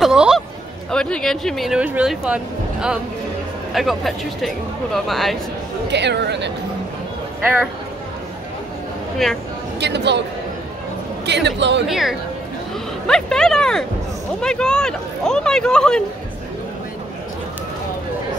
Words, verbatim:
Hello? I went to the Genshin meet and it was really fun. Um, I got pictures taken. Hold on, my eyes. Get Error in it. Error. Come here. Get in the vlog. Get in the vlog. Come here. My feather! Oh my god! Oh my god!